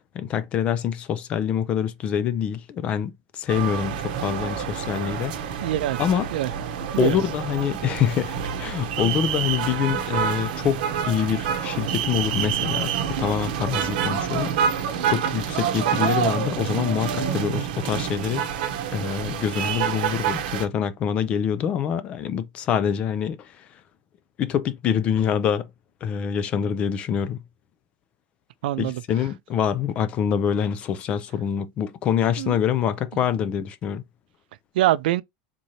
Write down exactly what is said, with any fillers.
Yani takdir edersin ki sosyalliğim o kadar üst düzeyde değil. Ben sevmiyorum çok fazla hani sosyalliği de. Yani, Ama yani. olur da hani olur da hani bir gün e, çok iyi bir şirketim olur mesela. Tamamen farazi konuşuyorum. Çok yüksek yetkileri vardır. O zaman muhakkak da böyle o tarz şeyleri e, göz önünde bulundurur. Zaten aklıma da geliyordu ama hani bu sadece hani ütopik bir dünyada e, yaşanır diye düşünüyorum. Peki Anladım. senin var mı aklında böyle hani sosyal sorumluluk? Bu konuyu açtığına göre muhakkak vardır diye düşünüyorum. Ya ben